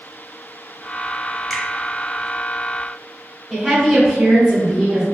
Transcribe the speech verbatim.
It had the appearance of being a